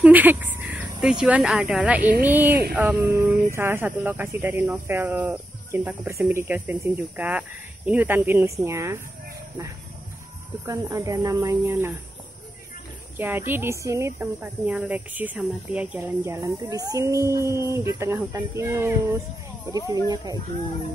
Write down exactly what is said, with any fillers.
Next, tujuan adalah ini um, salah satu lokasi dari novel Cintaku Bersemi di Kios Bensin juga. Ini hutan pinusnya. Nah, itu kan ada namanya. Nah, jadi di sini tempatnya Lexi sama Tia jalan-jalan tuh di sini di tengah hutan pinus. Jadi view-nya kayak gini.